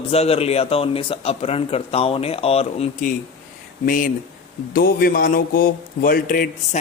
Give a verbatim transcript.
कब्जा कर लिया था उन्नीस अपहरणकर्ताओं ने और उनकी मेन दो विमानों को वर्ल्ड ट्रेड